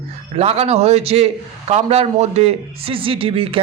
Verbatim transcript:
লাগানো হয়েছে কামরার মধ্যে সিসিটিভি ক্যামেরা।